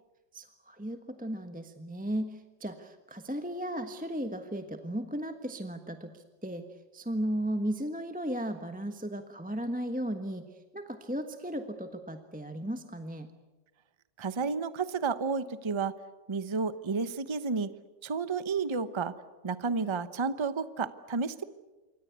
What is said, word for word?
そういうことなんですね。じゃあ、飾りや種類が増えて重くなってしまった時って、その水の色やバランスが変わらないように、なんか気をつけることとかってありますかね？飾りの数が多いときは、水を入れすぎずに、ちょうどいい量か、中身がちゃんと動くか試して